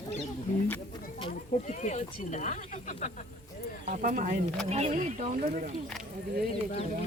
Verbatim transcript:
పాపం ఆయన డౌన్లోడ్